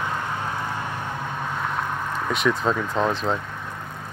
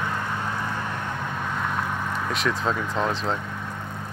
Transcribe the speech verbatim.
This shit's fucking tall as fuck.